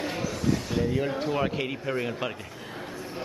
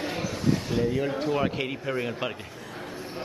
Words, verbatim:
Le dio el tour a Katy Perry en el parque.